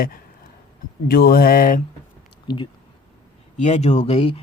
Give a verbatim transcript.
जो है जो, यह जो हो गई